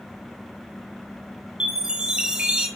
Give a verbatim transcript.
(no speech)